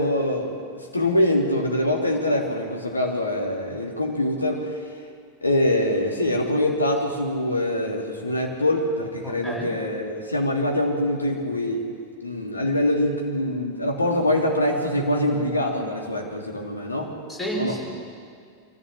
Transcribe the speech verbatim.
strumento che delle volte è il telefono, in questo caso è il computer, e sì, ero proiettato su, eh, su un Apple, perché credo okay. che siamo arrivati a un punto in cui mh, a livello di mh, rapporto qualità-prezzo sei quasi obbligato ad andare su Apple, secondo me, no? Sì, no? sì.